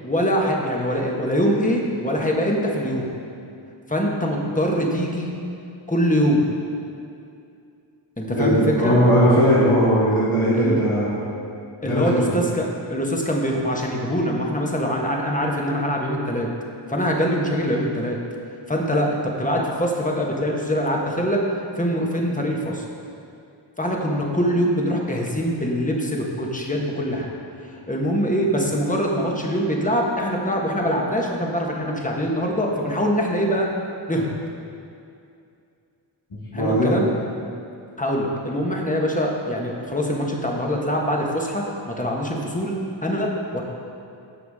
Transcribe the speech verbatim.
ولا يعني ولا, ولا يوم ايه ولا هيبقى امتى في اليوم، فانت مضطر تيجي كل يوم. انت فاهم الفكره؟ اه انا فاهم. اه ده ده انت انت اللي هو ده الاستاذ ك... الاستاذ كان بي... عشان يجيبونا، ما احنا مثلا لو انا أنا عارف ان انا هلعب يوم الثلاث، فانا هجلي مش هاجي الا يوم الثلاث. فانت لا، انت بتبقى قاعد في الفصل فجاه بتلاقي استاذ الالعاب داخل لك، فين فين فريق الفصل؟ فاحنا كنا كل يوم بنروح جاهزين باللبس بالكوتشيات بكل حاجه. المهم ايه، بس مجرد ما ماتش اليوم بيتلعب احنا بنلعب واحنا ما لعبناش، واحنا بنعرف ان احنا مش لاعبين النهارده، فبنحاول ان احنا ايه بقى نهرب. حلو الكلام. بعدين. هقول لك المهم احنا يا باشا يعني خلاص الماتش بتاع النهارده اتلعب بعد الفسحه، ما طلعناش الفصول، انا